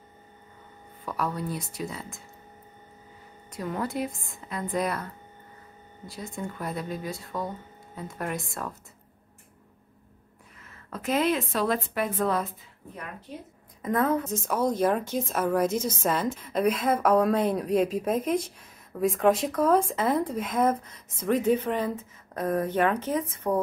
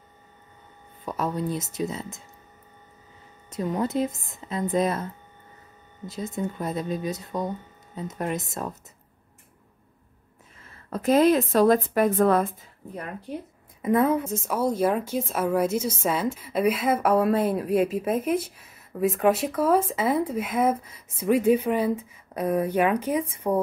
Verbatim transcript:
for our new student. Two motifs, and they are just incredibly beautiful and very soft. Okay, so let's pack the last yarn kit. And now these all yarn kits are ready to send. We have our main V I P package with crochet cards, and we have three different uh, yarn kits for